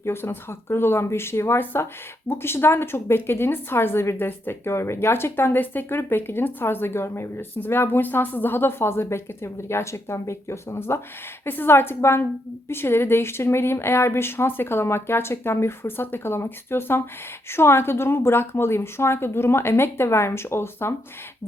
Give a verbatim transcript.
diyorsanız, hakkınız olan bir şey varsa bu kişiden de çok beklediğiniz tarzda bir destek görmeyi, gerçekten destek görüp beklediğiniz tarzda görmeyebilirsiniz. Veya bu insan sizi daha da fazla bekletebilir gerçekten bekliyorsanız da. Ve siz artık ben bir şeyleri değiştirmeliyim. Eğer bir şans yakalamak, gerçekten bir fırsat yakalamak istiyorsam şu anki durumu bırakmalıyım. Şu anki duruma emek de vermiş olsam,